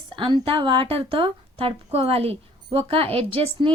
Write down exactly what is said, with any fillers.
అంతా వాటర్తో తడుపుకోవాలి. ఒక ఎడ్జెస్ని